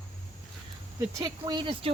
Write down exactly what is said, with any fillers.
The tickweed is doing